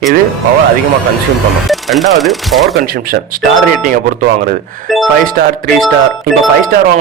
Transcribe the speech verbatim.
இது பவர் அதிகமாக கன்சியூம் பண்ணும். ரெண்டாவது பவர் கன்சம்ஷன். ஸ்டார் ரேட்டிங்கை பொறுத்து வாங்குறது. ஃபைவ் ஸ்டார் த்ரீ ஸ்டார் இப்போ ஃபைவ் ஸ்டார் வாங்க